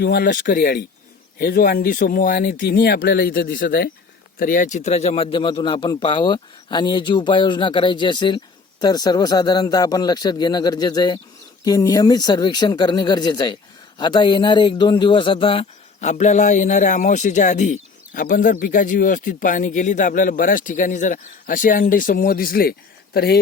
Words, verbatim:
किंवा लष्करी अळी हे जो अंडी समूह आणि तिन्ही आपल्याला इथं दिसत आहे. तर या चित्राच्या माध्यमातून आपण पाहावं आणि याची उपाययोजना करायची असेल तर सर्वसाधारणतः आपण लक्षात घेणं गरजेचं आहे की नियमित सर्वेक्षण करणे गरजेचं आहे. आता येणारे एक दोन दिवस आता आपल्याला येणाऱ्या अमावस्येच्या आधी आपण जर पिकाची व्यवस्थित पाहणी केली तर आपल्याला बऱ्याच ठिकाणी जर असे अंडे समूह दिसले तर हे